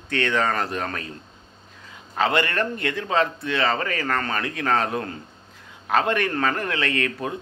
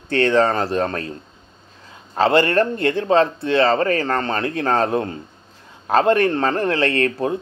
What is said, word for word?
வைத்தேதான் அது அமையும். அவரிடம் எதிர்பார்த்து அவரை நாம் அணுகினாலும் அவரின் மனநிலையை பொறுத்து